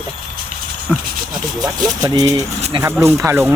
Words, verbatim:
พอดีนะครับลุงพาหลง